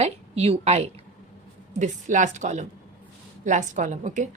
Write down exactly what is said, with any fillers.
U I. This last column. Last column, okay.